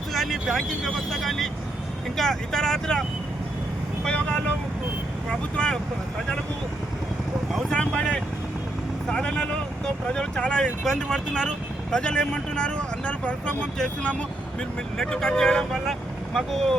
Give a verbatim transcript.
కానీ బ్యాంకింగ్ వ్యవస్థ కానీ ఇంకా ఇతరాతర ఉపయోగాల్లో ప్రభుత్వ ప్రజలకు అవసరం పడే సాధనలతో ప్రజలు చాలా ఇబ్బంది పడుతున్నారు. ప్రజలు ఏమంటున్నారు, అందరూ వర్క్ ఫ్రమ్ హోమ్ చేస్తున్నాము, మీరు నెట్ కట్ చేయడం వల్ల మాకు